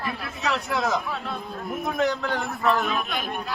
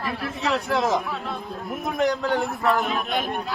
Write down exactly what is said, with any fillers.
ఇంటికి వచ్చినారు కదా, ముందున్న ఎమ్మెల్యేలు ఎందుకు రాలేదు?